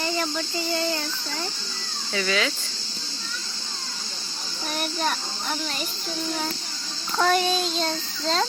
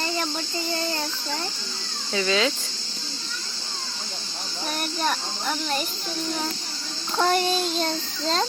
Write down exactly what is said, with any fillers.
Evet. Sonra da onun üstüne koyuyorsun.